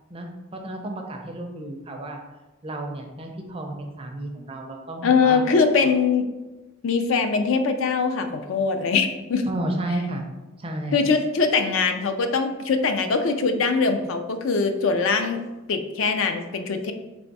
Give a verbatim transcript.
นะเพราะฉะนั้นต้องประกาศให้โลกรู้ค่ะว่าเราเนี่ยได้พี่ทองเป็นสามีของเราแล้วก็เออคือเป็นมีแฟนเป็นเทพเจ้าค่ะขอโทษเลยอ๋อใช่ค่ะใช่คือชุดชุดแต่งงานเขาก็ต้องชุดแต่งงานก็คือชุดดั้งเดิมของเขาก็คือส่วนล่างปิดแค่นั้นเป็นชุด